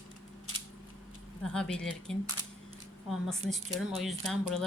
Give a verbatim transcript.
daha belirgin olmasını istiyorum. O yüzden buraları